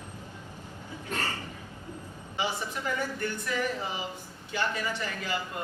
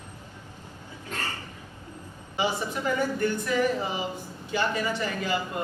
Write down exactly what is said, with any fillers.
सबसे पहले दिल से क्या कहना चाहेंगे आप